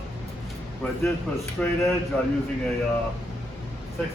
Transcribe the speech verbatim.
What I did, put a straight edge uh, using a uh, six